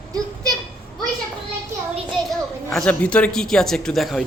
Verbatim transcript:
ঢুকতে বইসা পড়লে কি ওই জায়গা হবে না। আচ্ছা ভিতরে কি কি আছে একটু দেখাও।